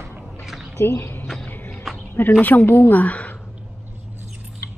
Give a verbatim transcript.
See? Meron na siyang bunga.